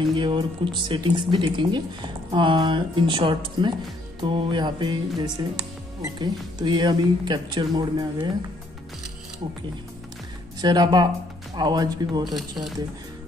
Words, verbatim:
और कुछ सेटिंग्स भी देखेंगे इन शॉर्ट्स में। तो यहाँ पे जैसे ओके, तो ये अभी कैप्चर मोड में आ गया है। ओके, शायद आप आवाज़ भी बहुत अच्छा आते हैं।